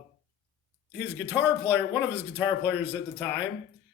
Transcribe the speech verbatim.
his guitar player, one of his guitar players at the time,